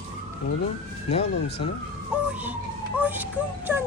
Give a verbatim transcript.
Oğlum ne alalım sana? Ay aşkım sen